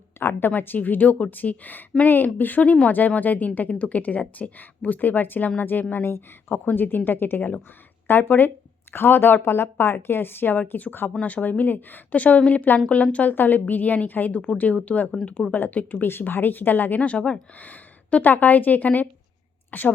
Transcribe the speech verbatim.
আড্ডা মারছি, ভিডিও করছি, মানে ভীষণই মজায় মজায় দিনটা কিন্তু কেটে যাচ্ছে। বুঝতেই পারছিলাম না যে মানে কখন যে দিনটা কেটে গেল। তারপরে খাওয়া দাওয়ার পালা, পার্কে আসছি, আবার কিছু খাবো না সবাই মিলে, তো সবাই মিলে প্ল্যান করলাম চল তাহলে বিরিয়ানি খাই। দুপুর যেহেতু এখন দুপুরবেলা তো একটু বেশি ভারী খিদা লাগে না সবার, তো টাকায় যে এখানে